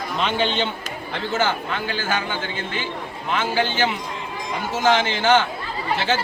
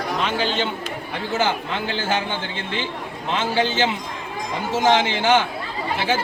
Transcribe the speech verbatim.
మాంగళ్యం అవి కూడా మాంగళ్య ధారణ జరిగింది. మాంగళ్యం తంతునానేన జగత్